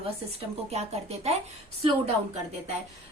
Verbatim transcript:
System को क्या कर देता है, स्लो डाउन कर देता है।